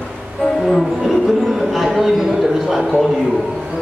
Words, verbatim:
I don't even know the reason why I called you.